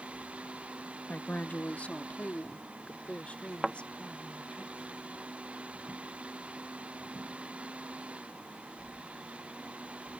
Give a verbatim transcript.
I gradually saw Playroom, the first famous